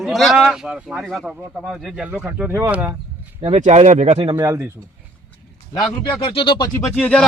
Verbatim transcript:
મારી વાત સાંભળો, તમારો જે ગેલનો ખર્ચો થયો ને અમે ચાર હજાર ભેગા થઈને અમે આલી દઈશું. લાખ રૂપિયા ખર્ચો તો પચીસ પચીસ હજાર